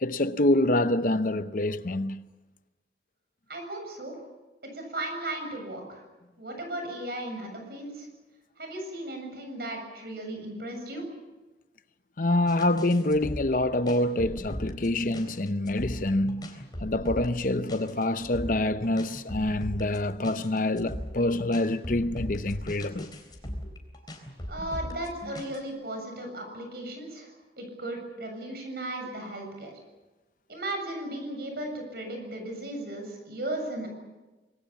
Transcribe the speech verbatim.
It's a tool rather than the replacement. I hope so. It's a fine line to walk. What about A I in other fields? Have you seen anything that really impressed you? Uh, I have been reading a lot about its applications in medicine, uh, the potential for the faster diagnosis and uh, personal, personalized treatment is incredible. Uh, that's a really positive applications. It could revolutionize the healthcare. Imagine being able to predict the diseases years in